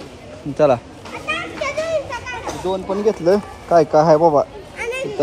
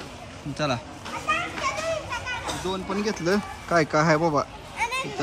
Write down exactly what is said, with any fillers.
चला दोन पण घेतलं काय काय आहे बाबा